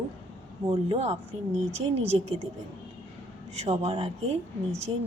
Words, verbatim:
বলল আপনি নিজে নিজেকে দেবেন, সবার আগে নিজে